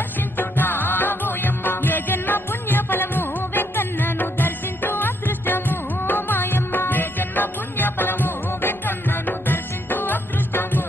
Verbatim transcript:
ఏ జన్మ పుణ్య ఫలము వెంకన్నను దర్శించు అదృష్టము మాయమ్మ. ఏ జన్మ పుణ్య ఫలము వెంకన్నను దర్శించు అదృష్టము